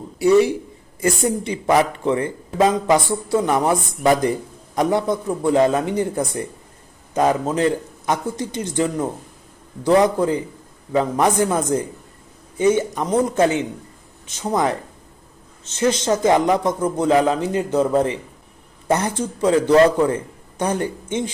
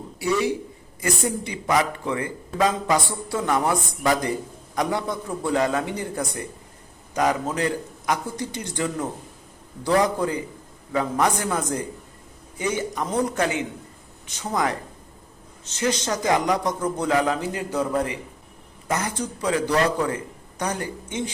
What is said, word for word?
এই এসএমটি পাঠ করে এবং পাঁচ ওয়াক্ত নামাজ বাদে আল্লাহ পাক রব্বুল আলামিনের কাছে তার মনের আকুতিটির জন্য দোয়া করে এবং মাঝে মাঝে এই আমলকালীন সময় শেষ রাতে আল্লাহ পাক রব্বুল আলামিনের দরবারে তাহাজ্জুদ পড়ে দোয়া করে, তাহলে